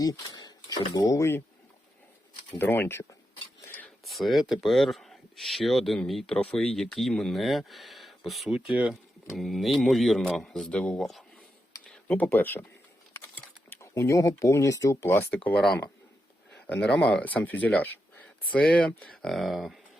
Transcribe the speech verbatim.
І чудовий дрончик. Це тепер ще один мій трофей, який мене, по суті, неймовірно здивував. Ну, по-перше, у нього повністю пластикова рама. Не рама, а сам фюзеляж. Це е,